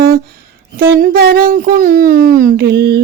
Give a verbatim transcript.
தென்பரங்குன்றில்